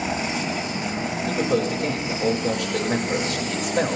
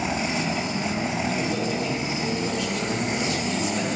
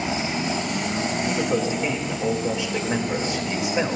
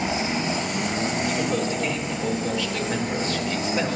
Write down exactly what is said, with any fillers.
The boat begins to hold more straight members to be expelled.